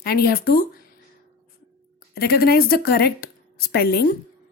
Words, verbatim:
and you have to recognize the correct spelling